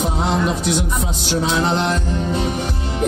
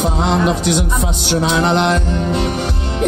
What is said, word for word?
fahren, doch die sind fast schon einerlei.